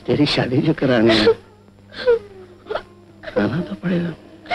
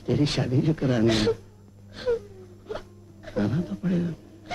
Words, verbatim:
तेरी शादी जो करानी है, आना तो पड़ेगा।